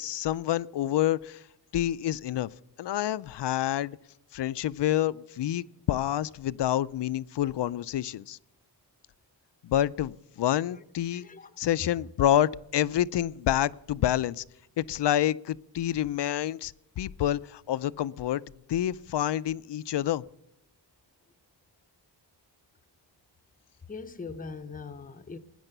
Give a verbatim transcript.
someone over tea is enough. And I have had friendship where week passed without meaningful conversations, but one tea session brought everything back to balance. It's like tea reminds people of the comfort they find in each other. Yes, you can. Uh, you